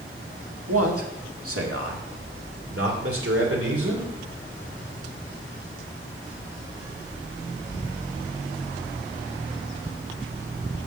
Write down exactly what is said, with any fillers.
What, say I, not Mister Ebenezer?